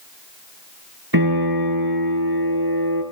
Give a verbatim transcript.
(no speech)